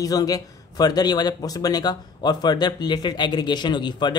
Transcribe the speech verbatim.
होंगे, फर्दर ये वाला प्रोसेस बनेगा और फर्दर प्लेटलेट एग्रीगेशन होगी, फर्दर